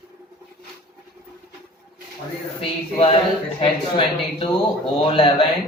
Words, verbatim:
C twelve H twenty-two O eleven